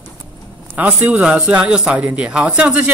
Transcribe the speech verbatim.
然后事务所的数量又少一点点。好，像这些